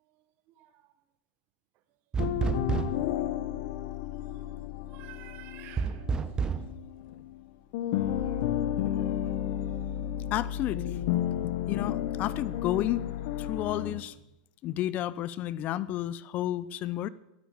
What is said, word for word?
Absolutely. You know, after going through all these data, personal examples, hopes, and work,